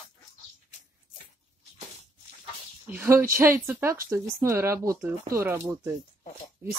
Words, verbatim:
И получается так, что весной работаю. Кто работает?